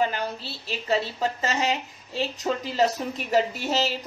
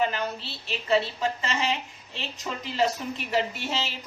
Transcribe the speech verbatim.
बनाऊंगी। एक करी पत्ता है, एक छोटी लहसुन की गड्डी है,